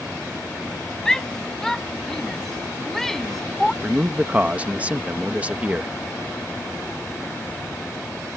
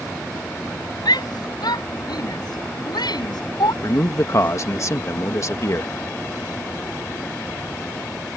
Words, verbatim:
Remove the cause and the symptom will disappear.